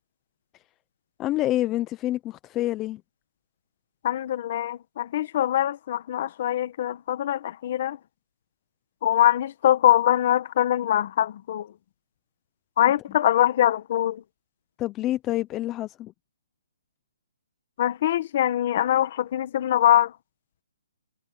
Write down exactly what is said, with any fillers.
عاملة ايه يا بنتي؟ فينك مختفية ليه؟ الحمد لله، مفيش والله، بس مخنوقة شوية كده الفترة الأخيرة. وما عنديش طاقة والله إن أنا أتكلم مع حد و- وعايزة أبقى لوحدي على طول. طب ليه؟ طيب ايه اللي حصل؟ مفيش يعني، أنا وخطيبي سيبنا بعض.